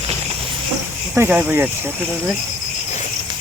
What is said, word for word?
কোথায় গায়েব হয়ে যাচ্ছে এত তাড়াতাড়ি?